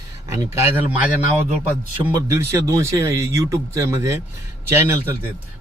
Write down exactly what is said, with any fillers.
आणि काय झालं, माझ्या नावावर जवळपास शंभर दीडशे दोनशे यूट्यूबचे म्हणजे चॅनल चालतात.